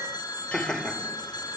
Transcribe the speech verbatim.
(no speech)